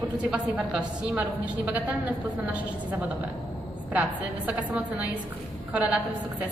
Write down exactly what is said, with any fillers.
Poczucie własnej wartości ma również niebagatelny wpływ na nasze życie zawodowe. W pracy wysoka samoocena jest korelatem sukcesu